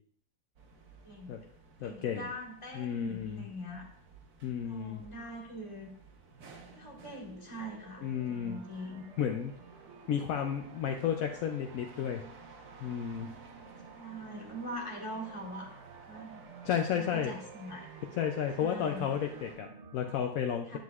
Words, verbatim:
เก่งแบบแบบเก่งด้านเต้นอะไรเงี้ยร้องได้คือเขาเก่งใช่ค่ะจริงเหมือนมีความไมเคิลแจ็คสันนิดๆด้วยใช่ว่าไอดอลเขาอะใช่ใช่ใช่ใช่ใช่เพราะว่าตอนเขาเด็กๆอะแล้วเขาไปร้อง